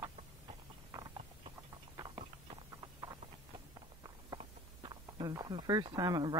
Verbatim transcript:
It's the first time I've